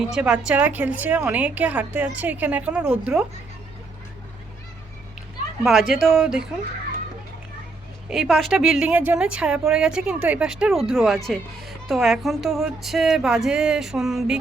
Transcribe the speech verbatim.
নিচে বাচ্চারা খেলছে, অনেকে হাঁটতে যাচ্ছে। এখানে এখনো রৌদ্র বাজে, তো দেখুন এই পাশটা বিল্ডিংয়ের জন্য ছায়া পড়ে গেছে, কিন্তু এই পাশটা রৌদ্র আছে। তো এখন তো হচ্ছে বাজে